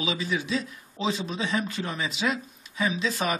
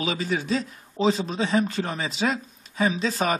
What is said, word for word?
olabilirdi. Oysa burada hem kilometre hem de saat